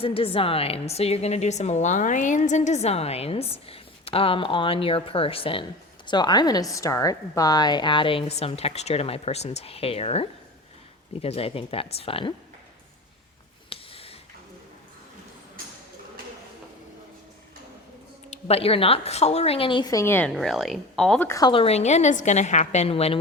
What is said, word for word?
and designs. So you're going to do some lines and designs um, on your person. So I'm going to start by adding some texture to my person's hair because I think that's fun. But you're not coloring anything in, really. All the coloring in is going to happen when we